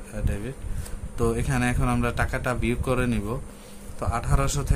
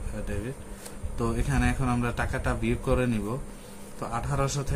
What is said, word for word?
Debit. তো এখানে এখন আমরা টাকাটা বিয়োগ করে নিব। তো আঠারোশো